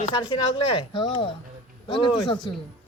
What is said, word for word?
सारशी नागले हो आणि तू सारशी